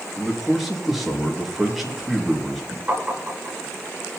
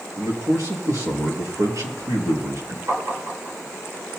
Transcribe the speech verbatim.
In the course of the summer, the friendship between the rivers became